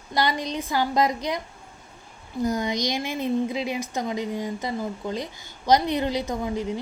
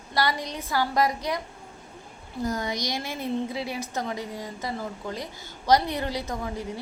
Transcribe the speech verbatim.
ನಾನಿಲ್ಲಿ ಸಾಂಬಾರಿಗೆ ಏನೇನು ಇಂಗ್ರೀಡಿಯೆಂಟ್ಸ್ ತೊಗೊಂಡಿದ್ದೀನಿ ಅಂತ ನೋಡ್ಕೊಳ್ಳಿ. ಒಂದು ಈರುಳ್ಳಿ ತೊಗೊಂಡಿದ್ದೀನಿ,